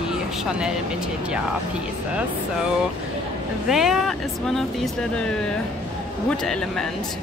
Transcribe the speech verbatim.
Chanel Métier pieces. So there is one of these little wood elements